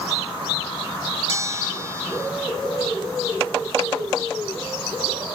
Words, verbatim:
(no speech)